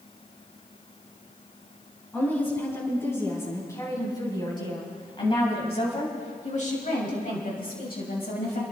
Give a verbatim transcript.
Only his pent-up enthusiasm had carried him through the ordeal, and now that it was over, he was chagrined to think that the speech had been so ineffective.